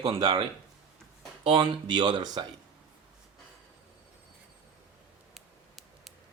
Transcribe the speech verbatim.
secondary on the other side.